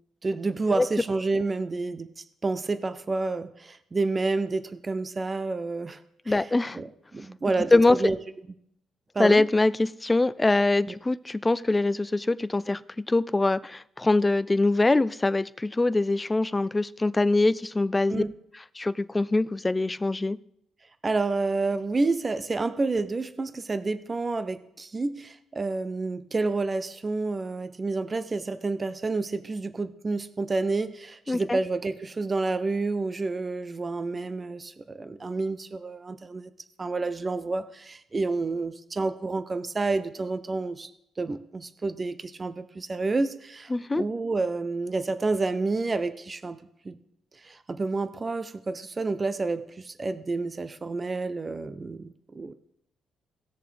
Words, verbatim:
De de pouvoir Exactement. s'échanger même des des petites pensées parfois, heu, des mèmes, des trucs comme ça, heu, Bah, voilà, de justement, c'est ça allait être pardon? ma question. Heu, du coup, tu penses que les réseaux sociaux, tu t'en sers plutôt pour, heu, prendre, heu, des nouvelles ou ça va être plutôt des échanges un peu spontanés qui sont basés Mmh. sur du contenu que vous allez échanger? Alors, heu, oui, ça c'est un peu les deux. Je pense que ça dépend avec qui, hem, quelle relation, heu, a été mise en place. Il y a certaines personnes où c'est plus du contenu spontané. Je sais OK. pas, je vois quelque chose dans la rue ou je je vois un mème, heu, sur, heu, un meme sur, heu, internet. Enfin voilà, je l'envoie et on on se tient au courant comme ça et de temps en temps, on se dem on se pose des questions un peu plus sérieuses. Mmh mh. Ou, hem, il y a certains amis avec qui je suis un peu plus un peu moins proche ou quoi que ce soit, donc là, ça va plus être des messages formels, hem, ou